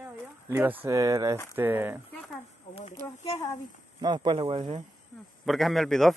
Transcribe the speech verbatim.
Le iba a hacer este... No, después le voy a decir. Porque se me olvidó.